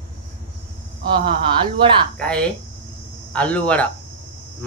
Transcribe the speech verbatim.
आलू वड़ा काय आहे? आलू वड़ा